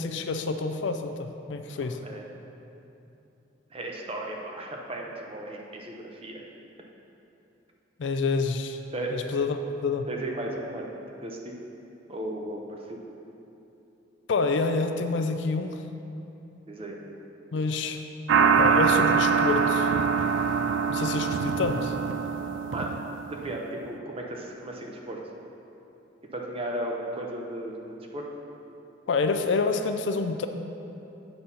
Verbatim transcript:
Acho que é só tão fácil, tá? Como é que foi isso? É, é história, pá. Pá, é muito bom em, em geografia. És, és, É, és pesadão, pesadão. tens aí mais um mano desse tipo? Ou algo parecido? Pá, yeah, eu tenho mais aqui um, Diz aí. mas pá, é sobre desporto. Não sei se és curtir tanto. Mano, depende, tipo, como é que é, como assim desporto? Tipo, adivinhar alguma coisa de, de desporto? Pá, era, era basicamente fazer um, ta-